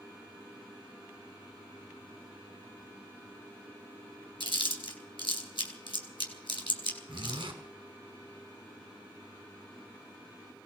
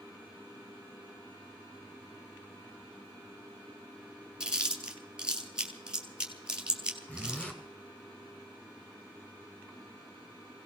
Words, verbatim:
(no speech)